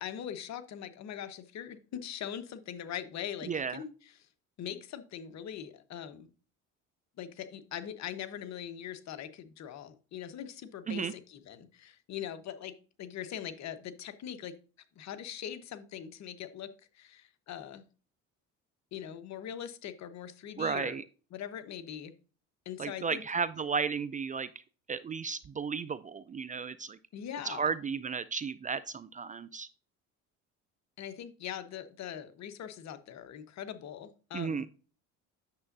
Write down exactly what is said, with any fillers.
I'm always shocked. I'm like, "Oh my gosh, if you're shown something the right way, like, you Yeah. can make something really, um, like, that you I mean, I never in a million years thought I could draw, you know, something super Mhm. basic even, you know, but like like you were saying, like, uh, the technique, like, h how to shade something to make it look, uh, you know, more realistic or more three D or Right. whatever it may be, and so Like I like, think have the lighting be, like, at least believable, you know? It's like it's Yeah. hard to even achieve that sometimes. And I think, yeah, the the resources out there are incredible, um Mhm.